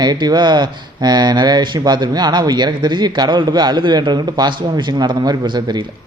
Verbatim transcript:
நெகட்டிவாக நிறையா விஷயம் பார்த்துருப்பீங்க. ஆனால் எனக்கு தெரிஞ்சு கடவுள்கிட்ட போய் அழுது வேண்டவங்ககிட்ட பாசிட்டிவான விஷயங்கள் நடந்த மாதிரி பெருசாக தெரியல.